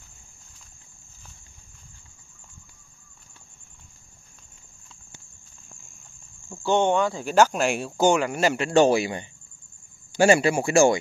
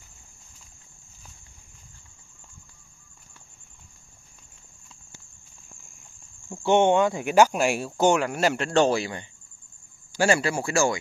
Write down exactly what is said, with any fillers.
Cô á, thì cái đất này cô là nó nằm trên đồi mà. Nó nằm trên một cái đồi.